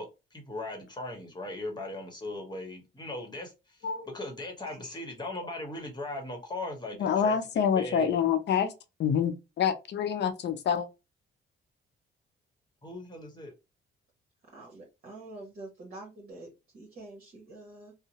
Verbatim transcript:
people ride the trains, right? Everybody on the subway, you know, that's because that type of city, don't nobody really drive no cars like that. My last sandwich right now, okay? Mm-hmm. I got three mustard stuff. Who the hell is it? I don't, I don't know if that's the doctor that he came, she, uh,